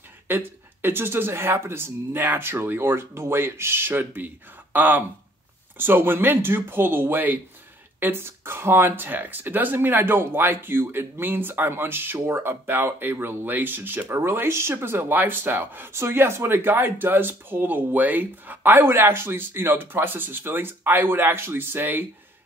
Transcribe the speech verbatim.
It it just doesn't happen as naturally or the way it should be. Um, so when men do pull away, it's context. It doesn't mean I don't like you. It means I'm unsure about a relationship. A relationship is a lifestyle. So yes, when a guy does pull away, I would actually, you know, to process his feelings, I would actually say